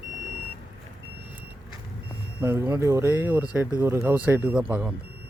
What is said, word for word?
நான் இதுக்கு முன்னாடி ஒரே ஒரு சைட்டுக்கு ஒரு ஹவுஸ் சைட்டுக்கு தான் பார்க்க வந்தேன்.